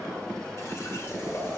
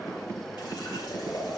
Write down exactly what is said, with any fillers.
(no speech)